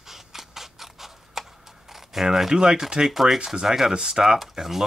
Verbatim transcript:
And I do like to take breaks because I got to stop and look